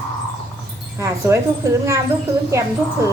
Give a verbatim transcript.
ค่ะสวยทุกผืนงามทุกผืนแจ่มทุกผืน